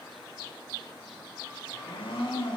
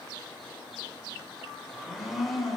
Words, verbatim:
(no speech)